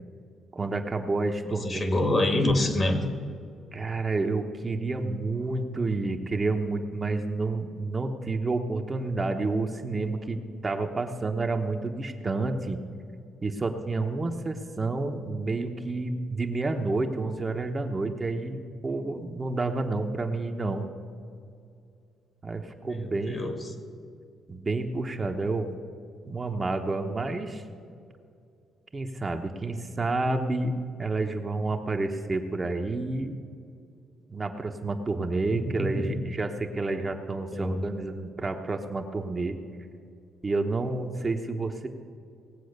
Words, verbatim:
Quando acabou as Você chegou turnê. aí no cinema? Cara, eu queria muito ir, queria muito, mas não, não tive a oportunidade. O cinema que estava passando era muito distante e só tinha uma sessão meio que de meia-noite, onze horas da noite. Aí, pô, não dava não para mim, ir, não. Aí ficou Meu bem, Deus. bem puxado. Eu, uma mágoa, mas quem sabe, quem sabe elas vão aparecer por aí na próxima turnê, que elas já sei que elas já estão se organizando para a próxima turnê. E eu não sei se você